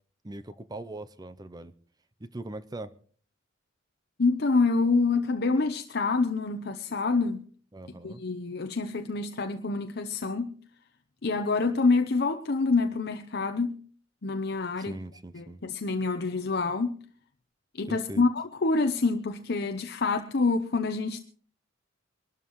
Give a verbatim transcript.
meio que ocupar o ócio lá no trabalho. E tu, como é que tá? Então, eu acabei o mestrado no ano passado Aham. e eu tinha feito mestrado em comunicação e agora eu tô meio que voltando, né, para o mercado na minha área, Sim, sim, que sim. é cinema e audiovisual. E tá sendo uma Perfeito. loucura, assim, porque de fato, quando a gente